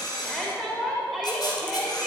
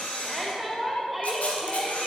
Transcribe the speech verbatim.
(no speech)